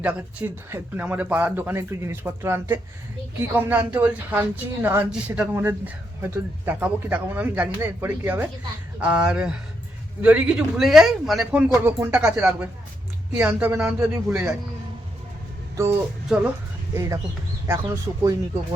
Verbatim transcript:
দেখাচ্ছি একটু আমাদের পাড়ার দোকানে একটু জিনিসপত্র আনতে, কি কম না আনতে বলছি, আনছি না আনছি সেটা তোমাদের হয়তো দেখাবো কি দেখাবো না আমি জানি না, এরপরে কী হবে। আর যদি কিছু ভুলে যাই মানে ফোন করবো, ফোনটা কাছে রাখবে, কি আনতে হবে না আনতে যদি ভুলে যাই। তো চলো, এই দেখো এখনো শুকোয়নি কো